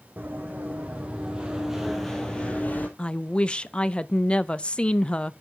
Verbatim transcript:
I wish I had never seen her.